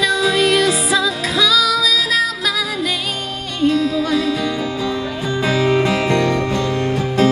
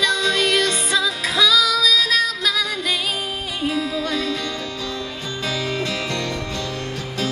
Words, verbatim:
no use of calling out my name, boy.